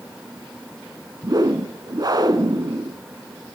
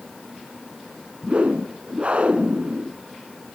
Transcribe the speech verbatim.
(no speech)